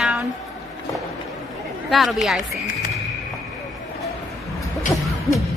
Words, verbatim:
Down. That'll be icing.